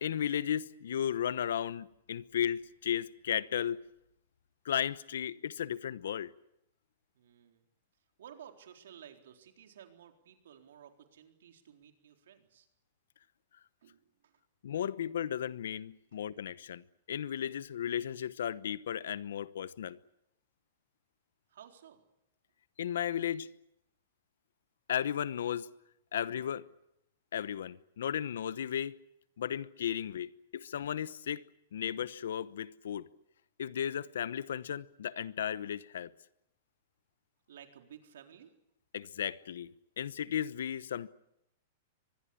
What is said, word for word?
In villages, you run around in fields, chase cattle, climb tree. It's a different world. Hmm. What about social life though? Cities have more people, more opportunities to meet new friends. More people doesn't mean more connection. In villages, relationships are deeper and more personal. How so? In my village, everyone knows everyone everyone. Not in nosy way, but in caring way. If someone is sick, neighbors show up with food. If there is a family function, the entire village helps. Like a big family? Exactly. In cities we some